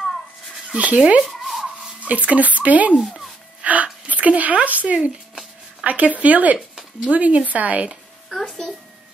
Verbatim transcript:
You hear it? It's gonna spin. It's gonna hatch soon. I can feel it moving inside. I'll see.